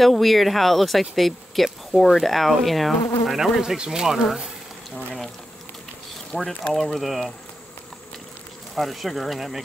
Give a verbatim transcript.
So weird how it looks like they get poured out, you know. All right, now we're going to take some water and we're going to squirt it all over the powdered sugar, and that makes